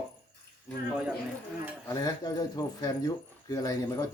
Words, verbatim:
อะไรนะเจ้าเจ้าโชว์แฟนยุคืออะไรเนี่ยมันก็